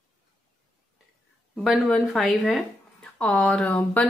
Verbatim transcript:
one one five है और one